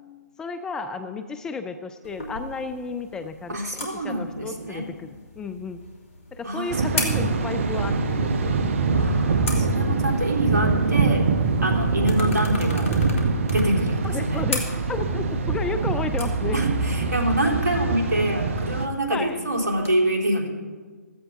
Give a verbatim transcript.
それがあの道しるべとして案内人みたいな感じでそうなの人を連れてくる。うんうん。だからそういう形がいっぱいぶわってそれもちゃんと意味があってあの犬のダンテが出てくるんですね。そうです。僕はよく覚えてますね。いやもう何回も見て車の中でいつもその ディーブイディー を